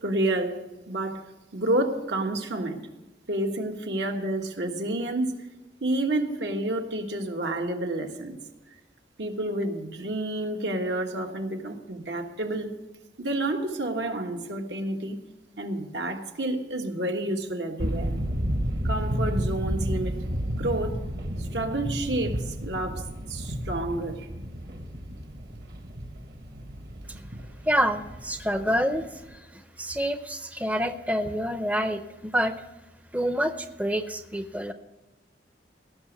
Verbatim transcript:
real, but growth comes from it. Facing fear builds resilience, even failure teaches valuable lessons. People with dream careers often become adaptable. They learn to survive uncertainty, and that skill is very useful everywhere. Comfort zones limit growth, struggle shapes loves stronger. Yeah, struggles shapes character, you are right, but too much breaks people.